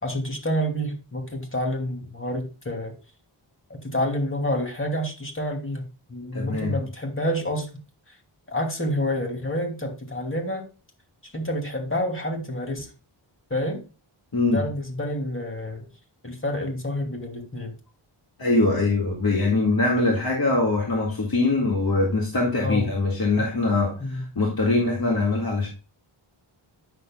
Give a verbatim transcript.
عشان تشتغل بيها. ممكن تتعلم مهارة، آه، تتعلم لغة ولا حاجة عشان تشتغل بيها، ممكن ما تمام. بتحبهاش أصلا. عكس الهواية، الهواية أنت بتتعلمها عشان أنت بتحبها وحابب تمارسها. فاهم؟ ده امم. بالنسبة لي ال- الفرق الظاهر بين الاتنين. ايوه ايوه، ب- يعني بنعمل الحاجة واحنا مبسوطين وبنستمتع اه. بيها، مش ان احنا مضطرين ان احنا نعملها علشان